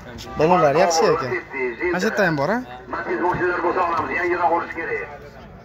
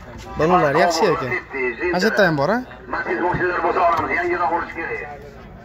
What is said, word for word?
Ben ular yaxshi ekan. Ajatdan bor-a?